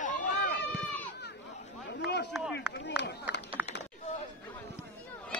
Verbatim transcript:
Хороший, хороший.